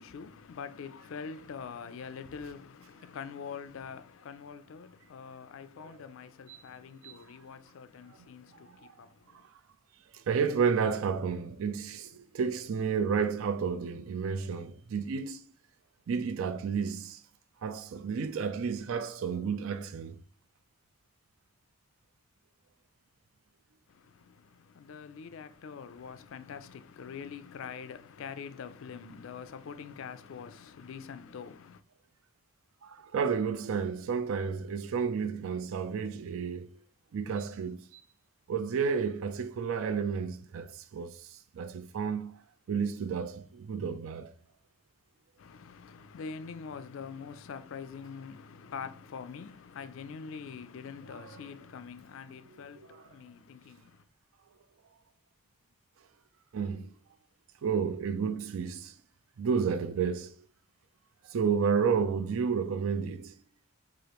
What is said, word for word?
issue, but it felt uh, a little convolved. Uh, convoluted. Uh, I found uh, myself having to rewatch certain scenes to keep up. I hate when that happens. It takes me right out of the immersion. Did it? Did it at least had some, did it at least had some good acting? The lead actor was fantastic. Really cried, carried the film. The supporting cast was decent though. That's a good sign. Sometimes a strong lead can salvage a weaker script. Was there a particular element that was that you found really stood out, good or bad? The ending was the most surprising part for me. I genuinely didn't uh, see it coming, and it felt me thinking. Hmm. Oh, a good twist. Those are the best. So overall, would you recommend it?